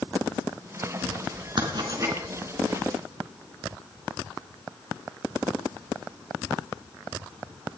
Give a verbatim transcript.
(no speech)